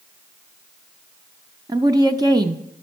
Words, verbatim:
And Woody again.